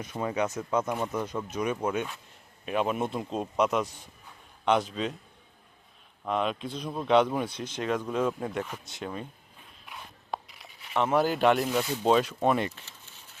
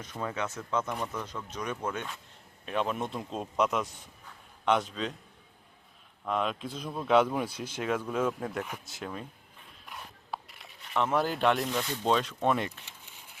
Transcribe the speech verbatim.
সময় গাছের পাতা মাথা সব ঝরে পড়ে, আবার নতুন পাতা আসবে। আর কিছু সংখ্যক গাছ বুনেছি, সেই গাছগুলো আপনি দেখাচ্ছি আমি। আমার এই ডালিম গাছের বয়স অনেক,